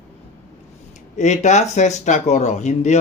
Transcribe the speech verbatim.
এটা চেষ্টা করো, হিন্দি